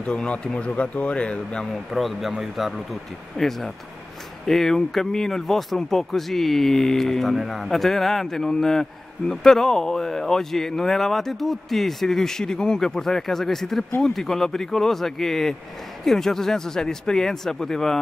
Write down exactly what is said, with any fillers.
Un ottimo giocatore, dobbiamo, però dobbiamo aiutarlo tutti. Esatto. E un cammino il vostro un po' così altalenante, altalenante non, no, però eh, oggi non eravate tutti, siete riusciti comunque a portare a casa questi tre punti con la Pericolosa che, che in un certo senso, sai, di esperienza poteva